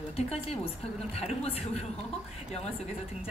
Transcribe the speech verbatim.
여태까지의 모습하고는 다른 모습으로 영화 속에서 등장.